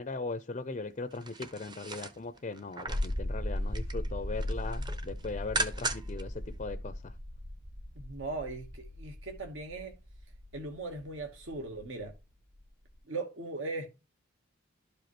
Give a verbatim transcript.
o eso es lo que yo le quiero transmitir, pero en realidad como que no, la gente en realidad no disfrutó verla después de haberle transmitido ese tipo de cosas. No, y es que, y es que también es, el humor es muy absurdo. Mira, lo, u- eh,